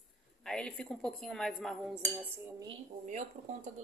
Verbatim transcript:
Aí ele fica um pouquinho mais marronzinho assim, o meu, por conta do